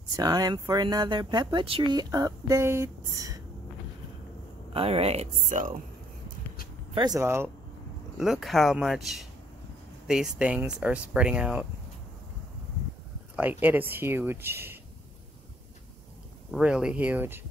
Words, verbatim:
Time for another pepper tree update. All right, so first of all, look how much these things are spreading out. Like, it is huge. Really huge.